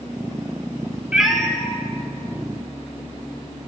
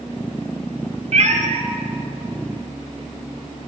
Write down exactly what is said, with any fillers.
(no speech)